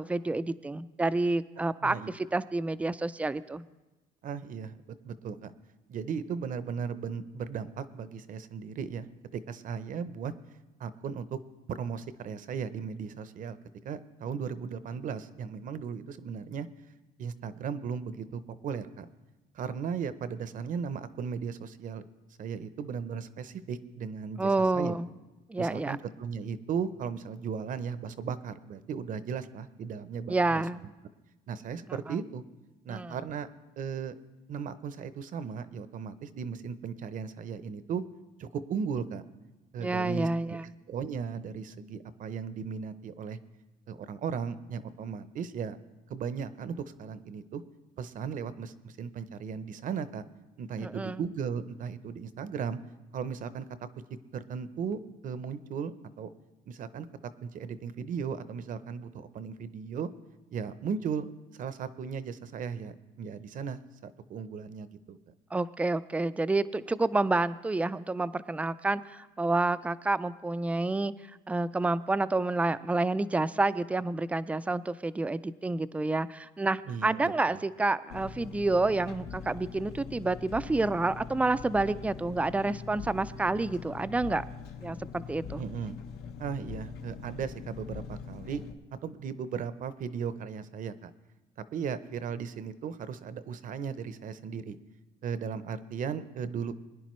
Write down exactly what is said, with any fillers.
Video editing dari, apa, Ah, iya. aktivitas di media sosial itu. Ah, iya, bet betul, Kak. Jadi itu benar-benar ben berdampak bagi saya sendiri ya, ketika saya buat akun untuk promosi karya saya di media sosial ketika tahun dua ribu delapan belas, yang memang dulu itu sebenarnya Instagram belum begitu populer, Kak. Karena ya pada dasarnya nama akun media sosial saya itu benar-benar spesifik dengan jasa saya. Oh, iya iya. Misalkan contohnya itu kalau misalnya jualan ya bakso bakar, berarti udah jelaslah di dalamnya ba bakso Iya. bakar. Nah, saya Heeh. seperti itu. Nah, Mmm. karena, eee, nama akun saya itu sama, ya otomatis di mesin pencarian saya ini tuh cukup unggul, Kak. Eee, Iya dari iya segi iya. S-E-O-nya, dari segi apa yang diminati oleh, eee, orang-orang, yang otomatis ya kebanyakan untuk sekarang ini tuh pesan lewat mes mesin pencarian di sana, Kak. Entah itu di Mhm. Google, entah itu di Instagram. Kalau misalkan kata kunci tertentu, eee, muncul atau misalkan kata kunci editing video atau misalkan butuh opening video, ya muncul salah satunya jasa saya ya, ya di sana satu keunggulannya gitu, Kak. Oke oke. Jadi itu cukup membantu ya untuk memperkenalkan bahwa Kakak mempunyai, eee, kemampuan atau mela melayani jasa gitu ya, memberikan jasa untuk video editing gitu ya. Nah, Iya, ada nggak betul. sih Kak, eee, video yang Kakak bikin itu tiba-tiba viral atau malah sebaliknya tuh nggak ada respon sama sekali gitu, ada nggak yang seperti itu? Mhm. Ah, iya, eee, ada sih Kak beberapa kali atau di beberapa video karya saya, Kak. Tapi ya viral di sini tuh harus ada usahanya dari saya sendiri, eee, dalam artian, eee, dulu